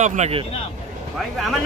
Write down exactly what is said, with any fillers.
আপনাকে ভাই আমার